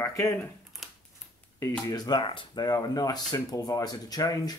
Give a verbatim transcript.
Back in. Easy as that. They are a nice simple visor to change.